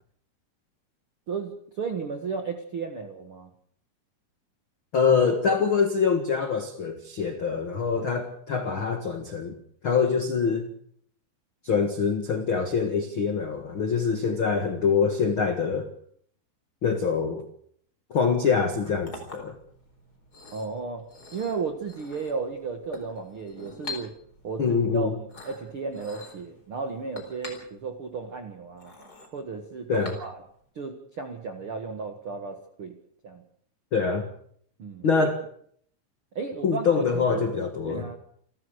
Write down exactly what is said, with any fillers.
所所以你们是用 H T M L 吗？呃，大部分是用 JavaScript 写的，然后它它把它转成，它会就是转成成表现 H T M L 嘛，那就是现在很多现代的那种框架是这样子的。哦，因为我自己也有一个个人网页，也是我自己用 H T M L 写，然后里面有些比如说互动按钮啊，或者是动画，就像你讲的要用到 JavaScript 这样。对啊，嗯，那互动的话就比较多了。